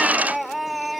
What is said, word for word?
(no speech)